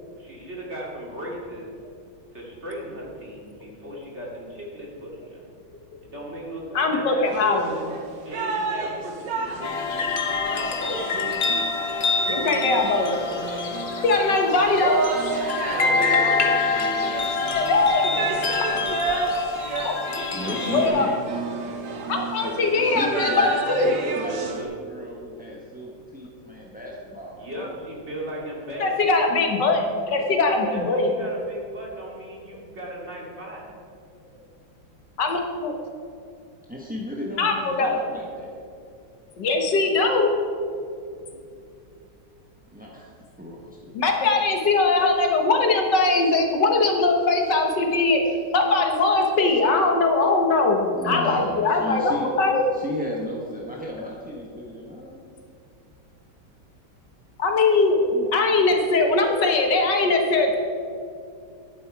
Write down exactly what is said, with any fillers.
She should have got some braces to straighten her teeth before she got them chiclets put in. It don't make no sense. I'm fucking houses. You can't have both. She got a nice body though. Well, how long she did have that both too? Yep, she feel like a bad. Because she got a big butt. Because she got a big butt. You got a big butt don't mean you got a nice body. I mean, and she really don't I don't know. Yes, she do. Maybe I didn't see her in her level. One of them things, one of them little face offs she did, her body was big. I don't know. I don't know. I like it. I like it. She, she has no self. I have my titties bigger than her. I mean, I ain't necessarily, when I'm saying that, I ain't necessarily